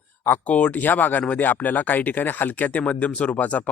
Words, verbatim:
अकोट ह्या भागांमध्ये आपल्याला काही ठिकाणी हलक्या ते मध्यम स्वरूपाचा